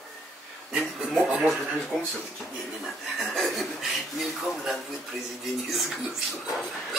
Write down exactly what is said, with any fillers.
А может быть мельком все-таки? Не, не надо. Мельком надо будет произведение искусства.